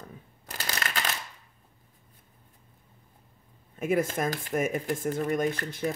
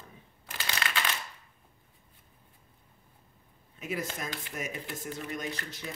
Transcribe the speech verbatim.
I get a sense that if this is a relationship,